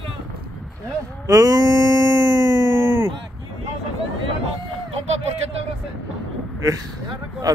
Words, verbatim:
¿Eh? Uh. Compa, ¿por qué te abrazas?